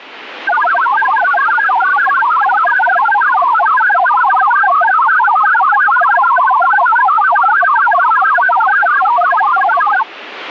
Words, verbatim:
(no speech)